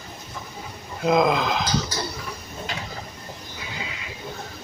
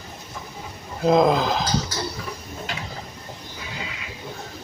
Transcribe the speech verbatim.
Oh.